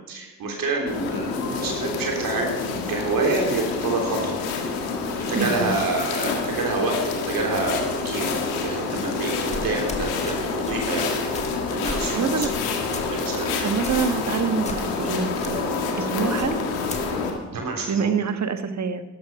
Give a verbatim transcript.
المشكلة إن التصوير بشكل عام كهواية هي تعتبر خطر، محتاجة لها محتاجة لها وقت، محتاجة لها روتين، لما تبقي قدام نضيفة مثلا مثلا اتعلم السباحة بما إني عارفة الأساسيات.